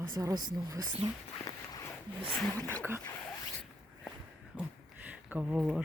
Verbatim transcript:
А зараз знову весна. Весна така. О, кавола.